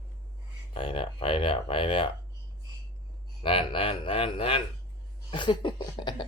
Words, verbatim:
ไปแล้วไปแล้วไปแล้วนั่นนั่นนั่นนั่น